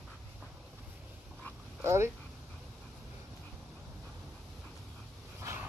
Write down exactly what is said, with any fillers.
Allez.